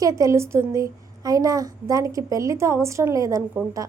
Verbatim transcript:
తెలుస్తుంది. అయినా దానికి పెళ్ళితో అవసరం లేదనుకుంటా.